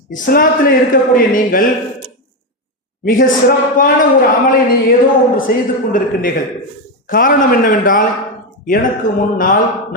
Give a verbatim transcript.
இஸ்லாத்தில் இருக்கக்கூடிய நீங்கள் மிக சிறப்பான ஒரு அமலை நீ ஏதோ ஒன்று செய்து கொண்டிருக்கின்றீர்கள். காரணம் என்னவென்றால், எனக்கு முன்னால்